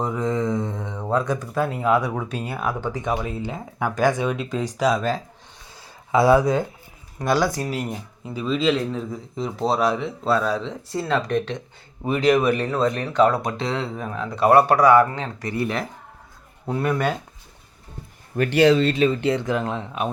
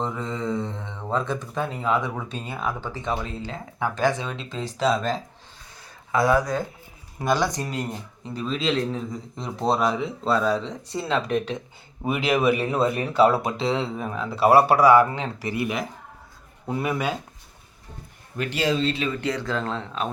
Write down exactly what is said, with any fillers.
ஒரு வர்க்கத்துக்கு தான் நீங்கள் ஆதரவு கொடுப்பீங்க. அதை பற்றி கவலை இல்லை. நான் பேச வேண்டி பேசித்தான் ஆவேன். அதாவது நல்லா சிந்திங்க. இந்த வீடியோவில் என்ன இருக்குது? இவர் போகிறாரு வராரு, சின்ன அப்டேட்டு. வீடியோ வரலின்னு வரலின்னு கவலைப்பட்டு இருக்காங்க. அந்த கவலைப்படுற ஆருன்னு எனக்கு தெரியல. உண்மையுமே வெட்டியாக வீட்டில் வெட்டியாக இருக்கிறாங்களா அவங்க